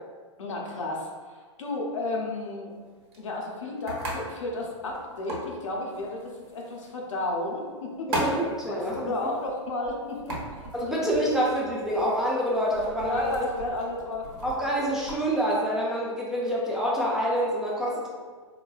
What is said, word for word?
Na krass. Du, ähm, ja, also vielen Dank für, für das Update. Ich glaube, ich werde das jetzt etwas verdauen. Oder auch noch mal. Also bitte nicht dafür die Dinge, auch andere Leute. Ja, das wäre auch gar nicht so schön da sein. Man geht wirklich auf die Outer Islands und dann kostet